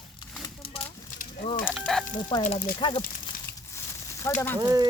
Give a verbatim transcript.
हो पळायला लागले खा ग खाऊ द्या माणसं